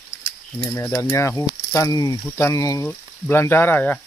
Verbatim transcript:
Ini medannya hutan hutan belantara ya.